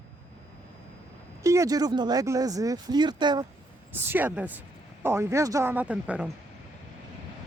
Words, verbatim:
I jedzie równolegle z flirtem z Siedlec. O, i wjeżdża na ten peron.